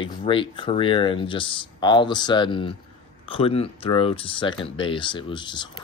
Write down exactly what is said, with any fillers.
a great career and just all of a sudden couldn't throw to second base. It was just